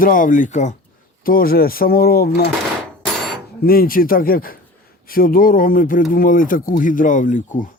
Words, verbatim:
Гідравліка теж саморобна. Нинче, так як все дорого, ми придумали таку гідравліку.